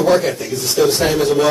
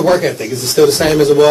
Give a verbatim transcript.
Work ethic, is it still the same as it was?